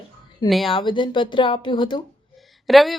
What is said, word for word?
ને આવેદનપત્ર આપ્યું હતું. રવિ